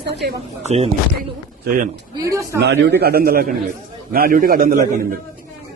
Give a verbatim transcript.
చేయను చేయను నా డ్యూటీకి అడ్డం తెలకండి మీరు నా డ్యూటీకి అడ్డం తెలకండి మీరు